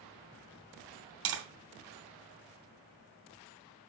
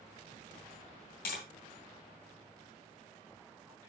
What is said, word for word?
(no speech)